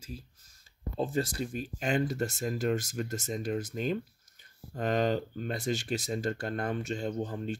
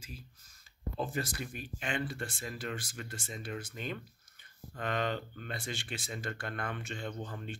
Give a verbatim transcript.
Obviously we end the senders with the sender's name. Message uh, के sender का नाम जो है वो हम नीचे